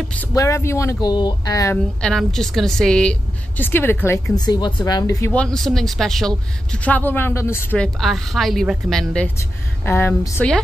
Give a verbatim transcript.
wherever you want to go, um, and I'm just going to say, just give it a click and see what's around. If you're wanting something special to travel around on the Strip, I highly recommend it. Um, so yeah.